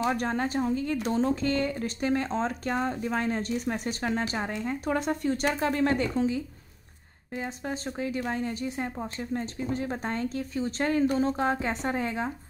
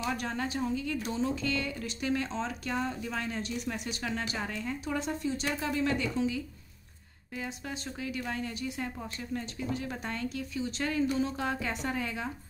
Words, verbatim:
और जानना चाहूँगी कि दोनों के रिश्ते में और क्या डिवाइन एनर्जीज मैसेज करना चाह रहे हैं। थोड़ा सा फ्यूचर का भी मैं देखूँगी। मेरे आसपास जो कई डिवाइन एनर्जीज हैं, पॉजिटिव एनर्जीज, मुझे बताएं कि फ्यूचर इन दोनों का कैसा रहेगा।